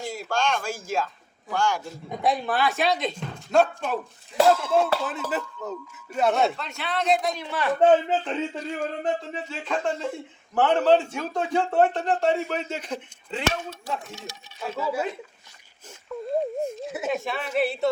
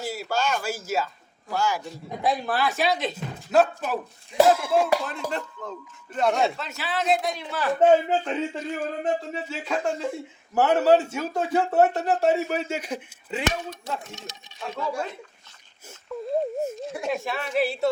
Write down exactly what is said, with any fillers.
પા વઈ ગયા પા જલ્દી તારી માં શા ગઈ ન પાઉ બહુ પાણી ન પાઉ પણ શા ગઈ તારી માં એને તરી તરી વરને તને દેખાતા નહીં માણ માણ જીવ તો છે તોય તને તારી ભાઈ દેખાય રેવું જ નથી આગો ભાઈ એ શા ગઈ તો